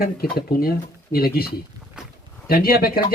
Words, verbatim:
kita punya nilai gizi. Dan dia bekerja